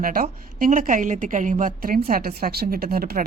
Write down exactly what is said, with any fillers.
കേട്ടോ. നിങ്ങളുടെ കയ്യിലെത്തി കഴിയുമ്പോൾ അത്രയും സാറ്റിസ്ഫാക്ഷൻ കിട്ടുന്ന ഒരു